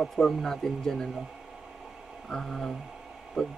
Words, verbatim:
form natin dyan, ano, uh, pag